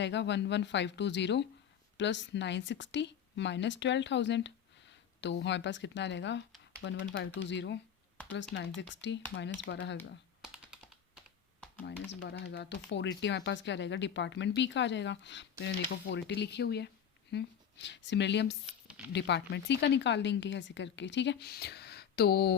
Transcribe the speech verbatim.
आएगा one one five to zero plus nine sixty minus twelve thousand. तो हमारे पास कितना रहेगा one one five to zero plus nine sixty minus बारह हज़ार माइनस बारह हज़ार तो फोर एट्टी हमारे पास क्या रहेगा, डिपार्टमेंट बी का आ जाएगा। तो ये देखो फोर एट्टी लिखी हुई है। सिमिलरली हम डिपार्टमेंट सी का निकाल देंगे ऐसे करके, ठीक है। तो